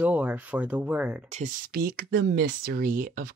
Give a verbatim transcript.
door for the Word to speak the mystery of